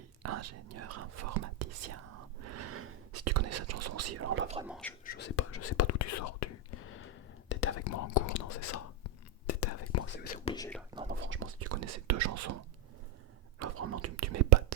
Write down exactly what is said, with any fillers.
ingénieur informaticien. Si tu connais cette chanson aussi, alors là vraiment, je, je sais pas, je sais pas d'où tu sors. Tu étais avec moi en cours, non c'est ça? T'étais avec moi, c'est obligé là. Non non franchement, si tu connais ces deux chansons, là vraiment tu, tu m'épates.